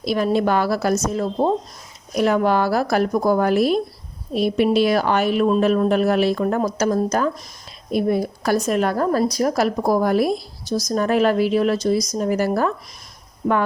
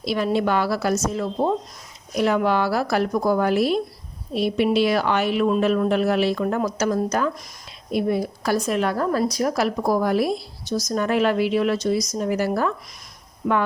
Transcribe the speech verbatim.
ఇవన్నీ బాగా కలిసేలోపు ఇలా బాగా కలుపుకోవాలి. ఈ పిండి ఆయిల్ ఉండలు ఉండలుగా లేకుండా మొత్తం అంతా ఇవి కలిసేలాగా మంచిగా కలుపుకోవాలి. చూస్తున్నారా, ఇలా వీడియోలో చూపిస్తున్న విధంగా బాగా